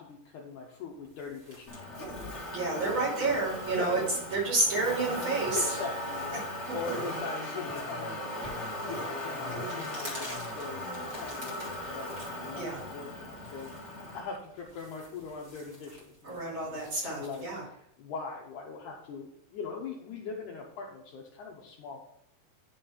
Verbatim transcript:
be cutting my fruit with dirty dishes. Yeah, they're right there. You know, it's they're just staring you in the face. Yeah. I have to prepare my food around dirty dishes. Around all that stuff, like, yeah. Why? Why do I have to? You know, we, we live in an apartment, so it's kind of a small